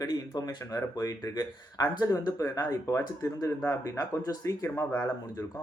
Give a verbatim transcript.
அடிக்கடி இன்ஃபர்மேஷன் வேறு போயிட்டுருக்கு. அஞ்சலி வந்து இப்போ நான் இப்போ வச்சு திருந்திருந்தா அப்படின்னா கொஞ்சம் சீக்கிரமாக வேலை முடிஞ்சிருக்கும்.